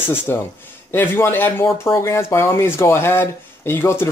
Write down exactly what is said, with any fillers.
system. And if you want to add more programs, by all means go ahead and you go through the